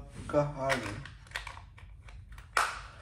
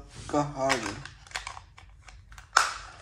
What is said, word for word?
gehalten.